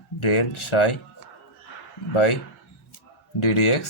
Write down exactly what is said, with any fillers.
del psi by d dx